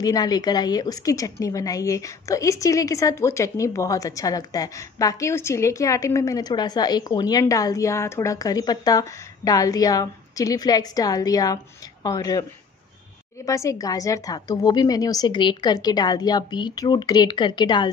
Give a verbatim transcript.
पुदीना लेकर आइए, उसकी चटनी बनाइए, तो इस चीले के साथ वो चटनी बहुत अच्छा लगता है। बाकी उस चीले के आटे में मैंने थोड़ा सा एक ओनियन डाल दिया, थोड़ा करी पत्ता डाल दिया, चिली फ्लेक्स डाल दिया, और मेरे पास एक गाजर था तो वो भी मैंने उसे ग्रेट करके डाल दिया, बीट रूट ग्रेट करके डाल